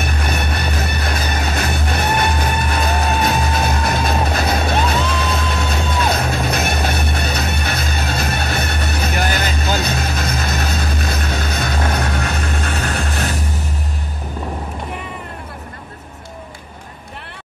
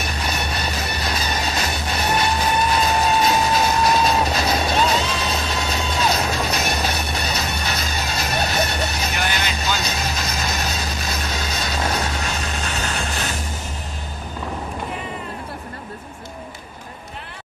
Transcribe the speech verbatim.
(no speech)